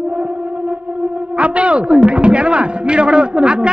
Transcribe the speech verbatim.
అబ్బో వీడొకడు అక్క